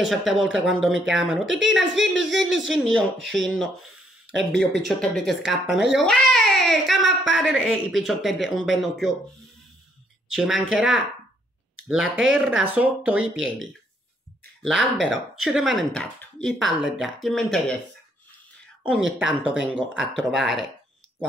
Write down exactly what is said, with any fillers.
Certe volte quando mi chiamano, Titina, scinni, scinni, scinni, io scinno. E bio picciottelli che scappano, e io, eeeh, come a fare? E i picciottelli, un bel occhio. Ci mancherà la terra sotto i piedi. L'albero ci rimane intatto, i palleggiati, mi interessa. Ogni tanto vengo a trovare